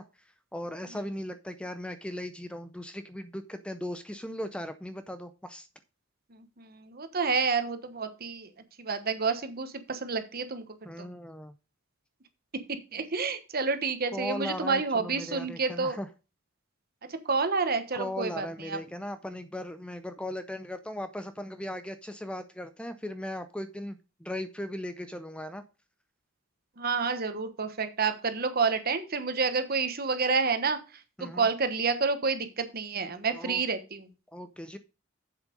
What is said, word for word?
और ऐसा भी नहीं लगता कि यार मैं अकेला ही जी रहा हूँ। दूसरे की भी दिक्कतें दोस्त की सुन लो, चार अपनी बता दो, मस्त। हम्म, वो तो है यार, वो तो बहुत ही अच्छी बात है। गॉसिप गॉसिप पसंद लगती है तुमको फिर तो। हम्म। चलो ठीक है, चाहिए कॉल मुझे आ रहा है, तुम्हारी चलो हॉबीज मेरे सुन यार एक के है तो। ना। अच्छा, कॉल आ रहा है, चलो कोई कॉल आ रहा बात है नहीं मेरे आप। एक है ना, अपन एक बार मैं एक बार कॉल अटेंड करता हूँ, वापस अपन कभी आगे अच्छे से बात करते हैं, फिर मैं आपको एक दिन ड्राइव पे भी लेके चलूंगा, है ना। हाँ हाँ जरूर, परफेक्ट। आप कर लो कॉल अटेंड, फिर मुझे अगर कोई इशू वगैरह है ना तो हम्म। कॉल कर लिया करो, कोई दिक्कत नहीं है, मैं फ्री रहती हूँ। ओके जी।